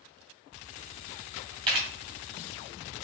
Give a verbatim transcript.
(no speech)